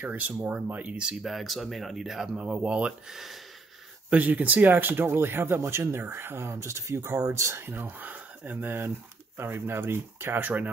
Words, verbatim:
carry some more in my E D C bag, so I may not need to have them in my wallet. But as you can see, I actually don't really have that much in there. Um, just a few cards, you know, and then I don't even have any cash right now.